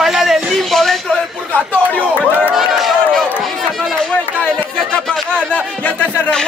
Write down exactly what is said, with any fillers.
Bailar el limbo dentro del purgatorio. Dentro del purgatorio. Y saca la vuelta, el eje está pagada y hasta se revuelve.